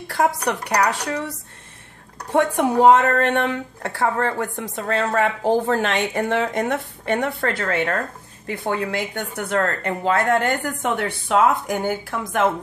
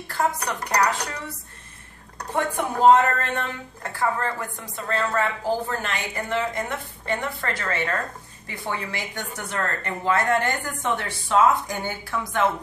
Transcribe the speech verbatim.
cups of cashews. Put some water in them, cover it with some saran wrap overnight in the in the in the refrigerator before you make this dessert. And why that is is so they're soft and it comes out